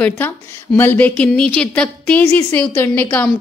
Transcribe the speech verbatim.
था, मलबे के नीचे तक तेजी से उतरने का